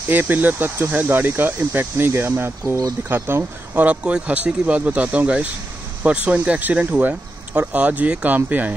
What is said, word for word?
ए pillar तक जो है गाड़ी का इम्पैक्ट नहीं गया। मैं आपको दिखाता हूँ और आपको एक हंसी की बात बताता हूँ गाइस। परसों इनका एक्सीडेंट हुआ है और आज ये काम पे आए हैं।